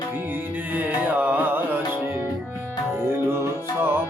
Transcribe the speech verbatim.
ফিরে আসে, এলো সব